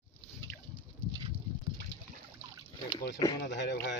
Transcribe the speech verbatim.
পরিশ্রম ধারে ভাই